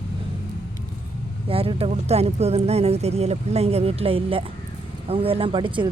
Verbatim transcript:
யாருக்கிட்ட கொடுத்து அனுப்புவதுன்னு தான் எனக்கு தெரியலை. பிள்ளைங்க வீட்டில் இல்லை, அவங்க எல்லாம் படிச்சுக்கிட்டு